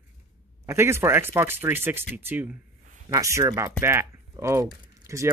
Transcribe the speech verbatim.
I think it's for Xbox three sixty too. Not sure about that. Oh, because you